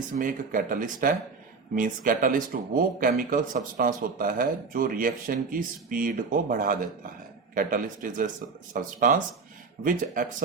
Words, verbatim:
इसमें एक कैटलिस्ट है। मींस कैटलिस्ट वो केमिकल सब्सटेंस होता है जो रिएक्शन की स्पीड को बढ़ा देता है। Catalyst is a substance which x